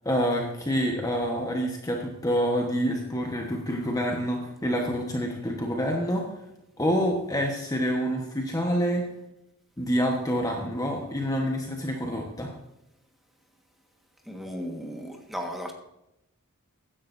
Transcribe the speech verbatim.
eh, che eh, rischia tutto di esporre tutto il governo e la corruzione di tutto il tuo governo, o essere un ufficiale di alto rango in un'amministrazione corrotta. Uh, no, no,